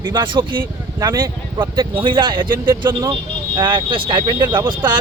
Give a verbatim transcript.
বিমা সখী নামে প্রত্যেক মহিলা এজেন্টদের জন্য একটা স্টাইপেন্ডের ব্যবস্থা